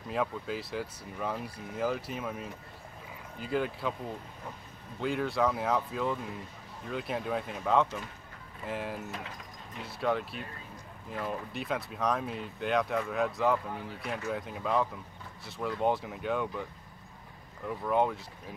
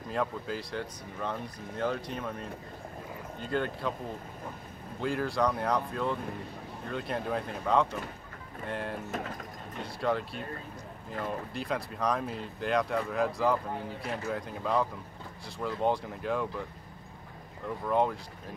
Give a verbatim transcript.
me up with base hits and runs, and the other team, I mean, you get a couple bleeders out in the outfield and you really can't do anything about them, and you just got to keep, you know, defense behind me. They have to have their heads up. I mean, you can't do anything about them. It's just where the ball's going to go, but overall we just